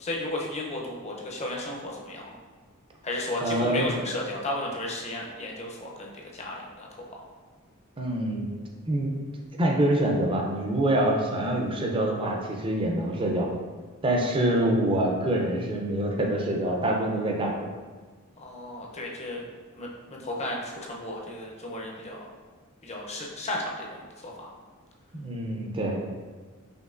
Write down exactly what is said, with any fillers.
所以如果去英国读博，这个校园生活怎么样？还是说几乎没有什么社交，大部分都是实验研究所跟这个家人的投保？嗯嗯，看个人选择吧。你如果要想要有社交的话，其实也能社交，但是我个人是没有太多社交，大部分都在干活。哦，对，这门门头干出成果，这个中国人比较比较是擅长这种做法。嗯，对。